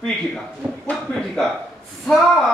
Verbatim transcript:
पीठिका उत्पीठिका सा